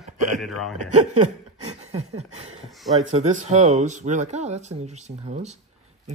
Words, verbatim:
what I did wrong here. Right, so this hose, we we're like, oh, that's an interesting hose.